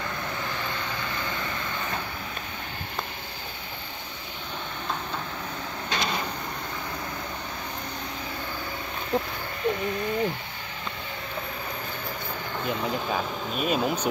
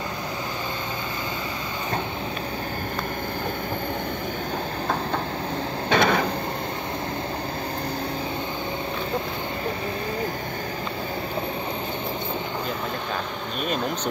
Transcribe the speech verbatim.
เยี่ยมบรรยากาศนี่มุมสูง